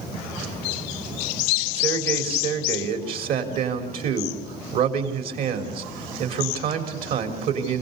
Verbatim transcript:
Sergei Sergeyevich sat down too, rubbing his hands, and from time to time putting in